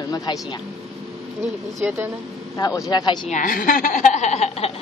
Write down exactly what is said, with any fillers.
有没有开心啊？你你觉得呢？那我觉得开心啊。